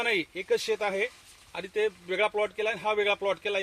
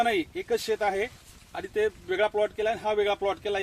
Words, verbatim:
नाही, एकच शेत आहे आणि ते वेगळा प्लॉट केला आणि हा वेगळा प्लॉट केला.